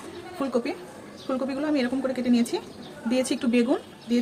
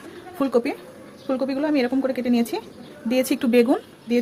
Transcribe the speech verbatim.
ফুলকপি ফুলকপিগুলো আমি এরকম করে কেটে নিয়েছি, দিয়েছি একটু বেগুন,